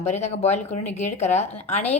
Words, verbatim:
बरेच बॉईल करून ग्रेड करा. अनेक